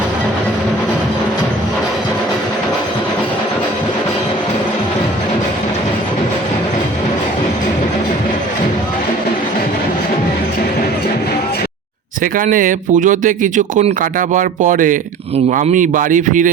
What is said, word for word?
সেখানে পুজোতে কিছুক্ষণ কাটাবার পরে আমি বাড়ি ফিরে